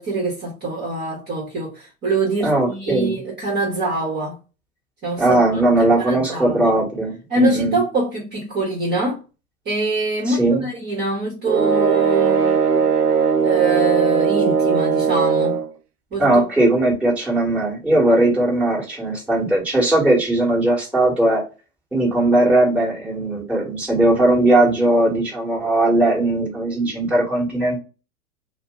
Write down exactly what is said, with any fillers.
dire che sta a, To- a Tokyo, volevo Ah, ok. dirti Kanazawa. Siamo stati Ah, no, anche non a la conosco Kanazawa. proprio. È una città Mm, un po' più piccolina e molto sì. carina, molto eh, intima, diciamo. Ah, Molto... ok, come piacciono a me. Io vorrei tornarci, onestamente. Cioè, so che ci sono già stato e quindi converrebbe, ehm, per- se devo fare un viaggio, diciamo, alle- mm, come si dice, intercontinentale,